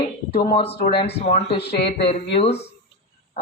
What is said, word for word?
Two more students want to share their views.